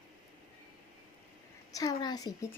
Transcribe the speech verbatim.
ชาวราศีพิจิก